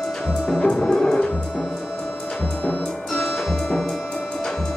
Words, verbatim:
(no speech)